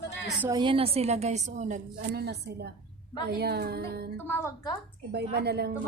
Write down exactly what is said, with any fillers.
So ayan na sila guys, oh, nag ano na sila. Ayan. Tumawag ka? Iba-iba na lang.